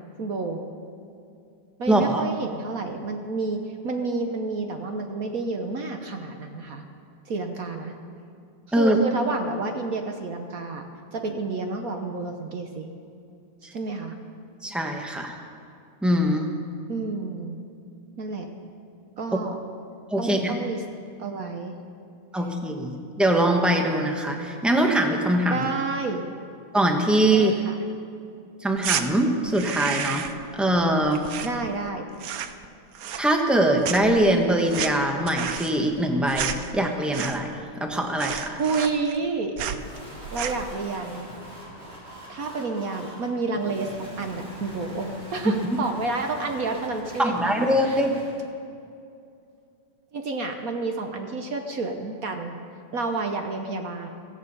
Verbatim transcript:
คุณโบเรา หรอยังไม่ค่อยเห็นเท่าไหร่มันมีมันมีมันมีแต่ว่ามันไม่ได้เยอะมากขนาดนั้นนะคะศรีลังกานะเอคือคืออระหว่างแบบว่าอินเดียกับศรีลังกาจะเป็นอินเดียมากกว่าคุณโบเราสังเกตสิใช่ไหมคะใช่ค่ะอืมอืมนั่นแหละก็โอโอต้องเคงั้นต้องลิสต์เอาไว้โอเคเดี๋ยวลองไปดูนะคะงั้นเราถามอีกคำถามหนึ่งได้ก่อนที่ได้ค่ะคำถามสุดท้ายเนาะเออได้ได้ถ้าเกิดได้เรียนปริญญาใหม่ฟรีอีกหนึ่งใบอยากเรียนอะไรแล้วเพราะอะไรคะหุยเราอยากเรียนถ้าปริญญามันมีลังเลสองอันนะคุณโบบอกไม่ได้ต้องอันเดียวเท่านั้นใช่ไหมคะ ได้เรื่องเลยจริงๆอ่ะมันมีสองอันที่เชื่อดเฉือนกันเราอะอยากเรียนพยาบาล